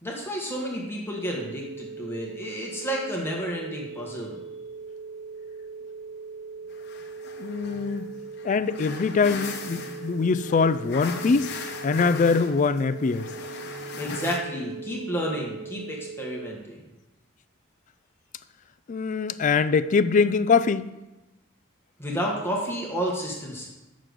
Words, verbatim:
That's why so many people get addicted to it. I- It's like a never ending puzzle. And every time you solve one piece, another one appears. Exactly. Keep learning, keep experimenting. Mm, and keep drinking coffee. Without coffee, all systems